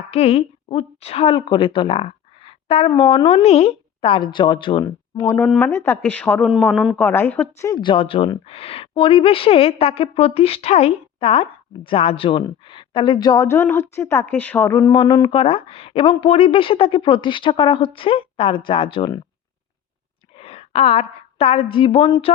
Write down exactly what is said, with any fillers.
তাকেই উচ্ছল করে তোলা। তার মননই তার যজন। মনন মানে তাকে স্মরণ মনন করাই হচ্ছে যজন। পরিবেশে তাকে প্রতিষ্ঠাই তার যাজন। তাহলে যজন হচ্ছে তাকে স্মরণ মনন করা এবং পরিবেশে তাকে প্রতিষ্ঠা করা হচ্ছে তার যাজন। আর তার জীবন